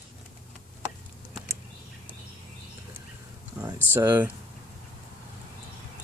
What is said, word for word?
Alright, so